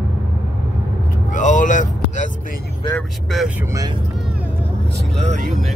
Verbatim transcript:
All that, that's been you very special, man. She love you, nigga.